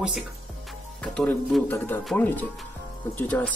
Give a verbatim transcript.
Мостик, который был тогда, помните? Вот тетя